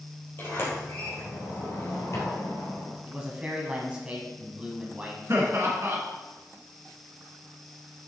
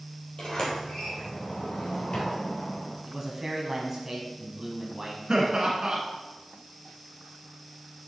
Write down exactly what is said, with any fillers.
It was a fairy landscape in blue and white.